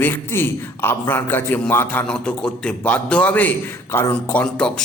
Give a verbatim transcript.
ব্যক্তি আপনার কাছে মাথা নত করতে বাধ্য হবে, কারণ কণ্টক